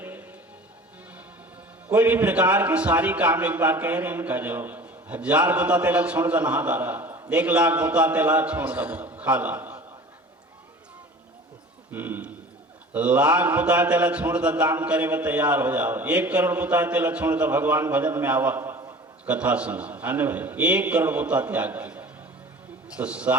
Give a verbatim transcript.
कोई भी प्रकार के सारी काम एक बार कह रहे हैं उनका जो हजार बोता तेला छोड़ दा नहा दारा, एक लाख बोता तेला छोड़ दा खाला, हम्म लाख बोता तेला छोड़ दा दान करे में तैयार हो जाओ, एक करोड़ बोता तेला छोड़ दा भगवान भजन में आवा कथा सुना, है ना भाई, एक करोड़ बोता त्याग किया तो